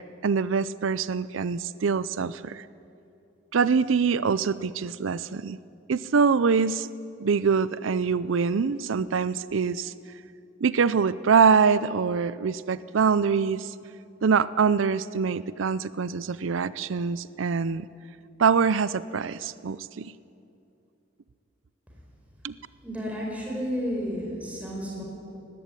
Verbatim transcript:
and the best person can still suffer. Tragedy also teaches lesson. It's not always be good and you win. Sometimes is be careful with pride or respect boundaries. Do not underestimate the consequences of your actions, and power has a price mostly. That actually sounds